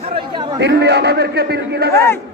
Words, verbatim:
দিল্লি আমাদেরকে বিল কি লাগায়